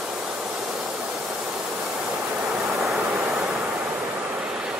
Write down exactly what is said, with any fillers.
(no speech)